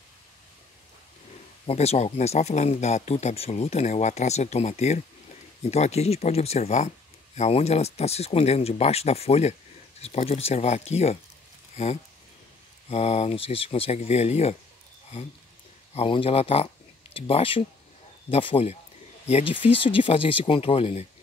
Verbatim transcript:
Bom, pessoal, quando nós estávamos falando da tuta absoluta, né, o Atraça tomateiro, então aqui a gente pode observar aonde ela está se escondendo, debaixo da folha. Vocês podem observar aqui, ó, né, ah, não sei se você consegue ver ali, ó, né, aonde ela está debaixo da folha. E é difícil de fazer esse controle, né?